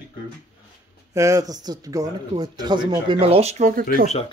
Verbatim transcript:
Ja, das tut gar nicht gut. Ich habe es mal bei einem Lastwagen gehabt.